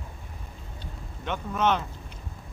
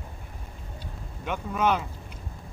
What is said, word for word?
Got them wrong.